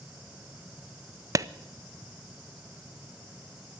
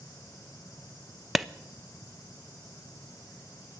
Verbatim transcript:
(no speech)